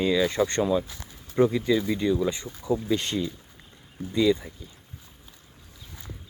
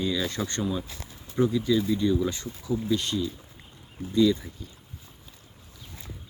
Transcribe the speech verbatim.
সবসময় প্রকৃতির ভিডিওগুলো খুব বেশি দিয়ে থাকি।